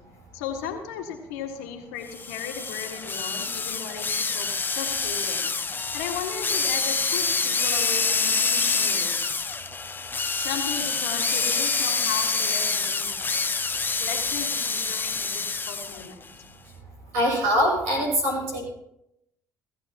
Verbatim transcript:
So sometimes it feels safer to carry the burden alone, even when I feel suffocating. And I wonder if it ever pushes people away from listening. Simply because they didn't know how to listen. Listen during a difficult moment. I have, and it's something